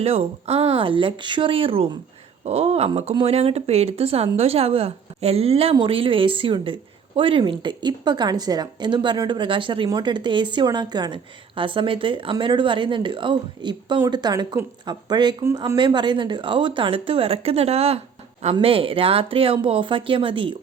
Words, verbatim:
Hello ആ luxury room. ഓ അമ്മക്കും മോനെ അങ്ങോട്ട് പെരുത്ത് സന്തോഷാവുക. എല്ലാ മുറിയിലും എ സി ഉണ്ട്. ഒരു മിനിറ്റ് ഇപ്പം കാണിച്ചു തരാം എന്നും പറഞ്ഞുകൊണ്ട് പ്രകാശ് റിമോട്ട് എടുത്ത് എ സി ഓണാക്കുകയാണ്. ആ സമയത്ത് അമ്മേനോട് പറയുന്നുണ്ട്, ഓ ഇപ്പം അങ്ങോട്ട് തണുക്കും. അപ്പോഴേക്കും അമ്മയും പറയുന്നുണ്ട്, ഓ തണുത്ത് വിറക്കുന്നടാ. അമ്മേ രാത്രിയാവുമ്പോൾ ഓഫാക്കിയാൽ മതി,